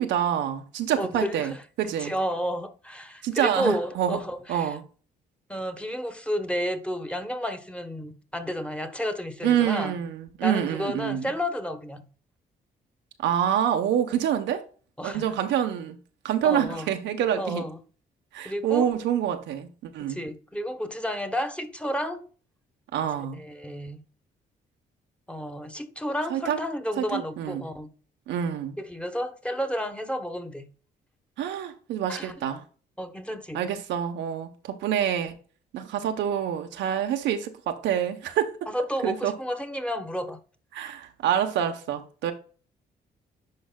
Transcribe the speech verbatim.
이다. 진짜 어, 급할 그, 때. 그치? 그치, 어, 어. 진짜, 그리고, 어, 어, 어. 어, 비빔국수인데 또 양념만 있으면 안 되잖아. 야채가 좀 있어야 되잖아. 음, 음, 나는 음, 그거는 음. 샐러드 넣어, 그냥. 아, 오, 괜찮은데? 완전 간편, 어, 간편하게 어, 해결하기. 어. 오, 그리고, 좋은 것 같아. 음, 그치. 그리고 고추장에다 식초랑, 어. 이제, 어, 식초랑 설탕? 설탕 정도만 설탕? 넣고, 음, 어. 음. 이렇게 비벼서 샐러드랑 해서 먹으면 돼. 그래서 맛있겠다. 어, 괜찮지? 알겠어. 어, 덕분에 나 가서도 잘 할 수 있을 것 같아. 가서 또 먹고 싶은 그래서, 거 생기면 물어봐. 알았어, 알았어. 또